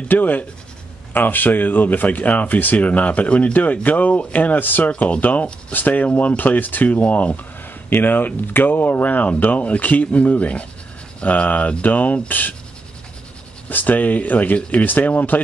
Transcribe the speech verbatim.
do it, I'll show you a little bit if I, I don't know if you see it or not, but when you do it, go in a circle. Don't stay in one place too long. You know, go around. Don't keep moving. Uh, don't stay, like if you stay in one place,